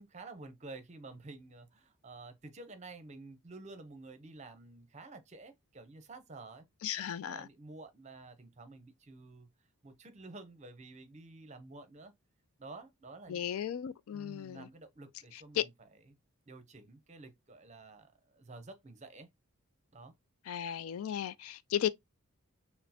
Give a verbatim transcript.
Khá là buồn cười khi mà mình, ờ, ờ, từ trước đến nay mình luôn luôn là một người đi làm khá là trễ, kiểu như, sát giờ ấy, hay bị muộn và thỉnh thoảng mình bị trừ một chút lương bởi vì mình đi làm muộn nữa. Đó, đó là những Hiểu, ừm, ừm. làm cái động lực để cho mình Vậy phải điều chỉnh cái lịch, gọi là, giờ giấc mình dậy ấy. Đó. À, hiểu nha. Vậy thì